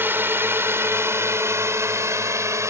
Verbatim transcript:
(no speech)